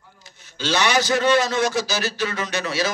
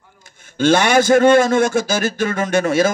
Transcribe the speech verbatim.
లాజరు అను ఒక దరిద్రుడు ఉండెను.